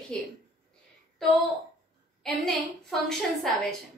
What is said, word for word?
देखिए तो एमने फंक्शन्स आवे छे